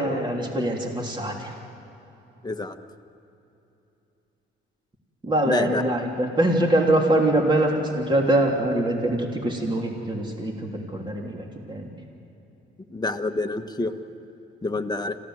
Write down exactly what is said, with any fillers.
le esperienze passate. Esatto. Va bene, dai, penso che andrò a farmi una bella festeggiata a rivedere tutti questi luoghi che ti ho descritto per ricordare i miei vecchi tempi. Dai, va bene, anch'io devo andare.